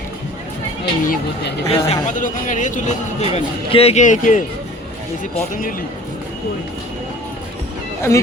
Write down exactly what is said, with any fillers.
আমাদের ওখানকার এ চলে এসেছে এখানে কে কে কে এসে পতঞ্জলি